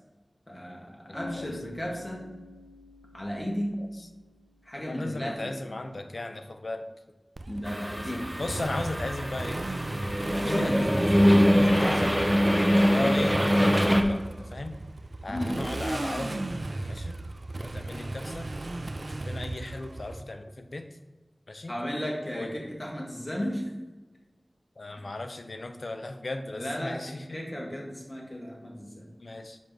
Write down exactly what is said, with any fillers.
فابشر بكبسه على ايدي، حاجه لازم بالنسبه لي. اتعزم عندك يعني، خد بالك. ده ده اكيد. بص انا عاوز اتعزم بقى ايه، اكيد اكيد اه ايه انت فاهم. هنقعد قعده عربي ماشي، وتعمل لي الكبسه، وتشوف لنا اي حلو بتعرفوا تعملوه في البيت ماشي. هعمل لك و كيكه احمد الزامل. آه، معرفش دي نكته ولا بجد، بس لا لا، ماشي. كيكه بجد اسمها كده احمد الزامل. ماشي